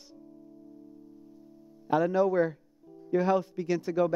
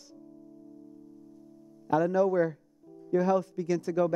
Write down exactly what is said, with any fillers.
Out of nowhere, your health began to go